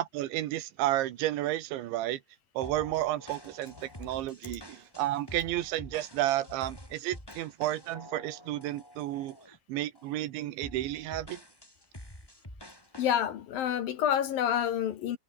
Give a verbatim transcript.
example, in this our generation, right? Or we're more on focus and technology. Um, can you suggest that um, is it important for a student to make reading a daily habit? Yeah, uh, because now um, in